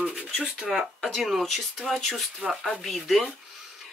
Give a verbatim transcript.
чувство одиночества, чувство обиды,